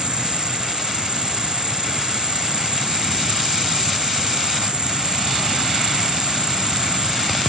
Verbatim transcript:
(no speech)